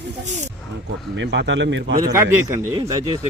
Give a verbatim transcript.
మేము పాతాలే మీరు కాట్ చేయకండి దయచేసి.